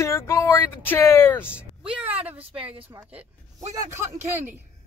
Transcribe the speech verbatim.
here, glory the chairs. We are out of Asparagus Market. We got cotton candy.